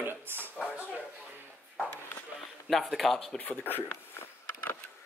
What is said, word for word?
Not for the cops, but for the crew.